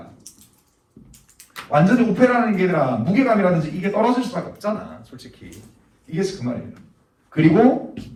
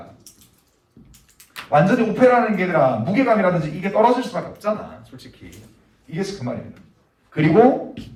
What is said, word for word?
완전히 우패라는 게 아니라 무게감이라든지 이게 떨어질 수밖에 없잖아. 솔직히 이게 그 말입니다. 그리고